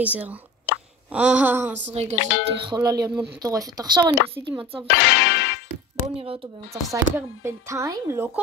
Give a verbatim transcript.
לייזר. אה, אז רגע, זאת יכולה להיות מאוד מטורפת. עכשיו אני עשיתי מצב... בואו נראה אותו במצב סייבר. בינתיים לא קורה.